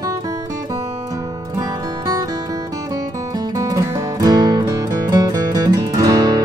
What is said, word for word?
(no speech)